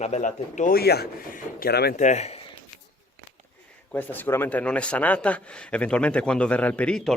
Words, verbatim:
Una bella tettoia, chiaramente questa sicuramente non è sanata, eventualmente quando verrà il perito